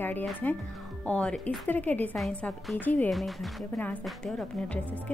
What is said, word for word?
ideas हैं और इस तरह के डिज़ाइंस आप इजी वे में घर पे बना सकते हो और अपने ड्रेसेस के